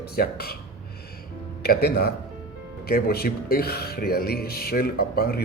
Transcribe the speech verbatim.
siaka. Katena, que posible reali shell upon